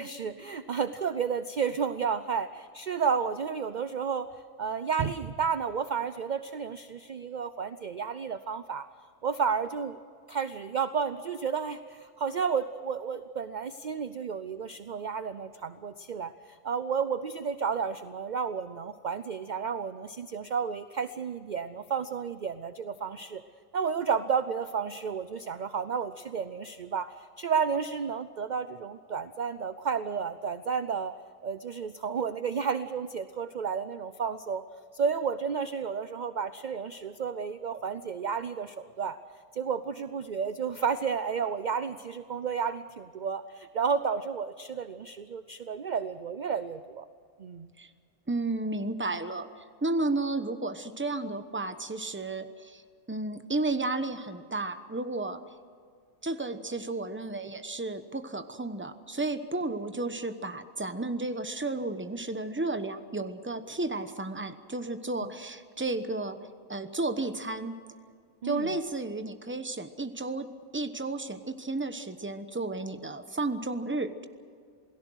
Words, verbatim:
是呃特别的切中要害。是的，我就是有的时候，呃，压力一大呢，我反而觉得吃零食是一个缓解压力的方法，我反而就开始要抱怨，就觉得哎，好像我我我本来心里就有一个石头压在那儿喘不过气来，呃，我我必须得找点什么让我能缓解一下，让我能心情稍微开心一点，能放松一点的这个方式。那我又找不到别的方式，我就想说好，那我吃点零食吧。吃完零食能得到这种短暂的快乐，短暂的呃，就是从我那个压力中解脱出来的那种放松。所以我真的是有的时候把吃零食作为一个缓解压力的手段，结果不知不觉就发现，哎呀，我压力其实工作压力挺多，然后导致我吃的零食就吃的越来越多，越来越多。嗯。嗯，明白了。那么呢，如果是这样的话，其实，嗯，因为压力很大，如果这个其实我认为也是不可控的，所以不如就是把咱们这个摄入零食的热量有一个替代方案，就是做这个呃作弊餐。就类似于你可以选一周一周选一天的时间作为你的放纵日，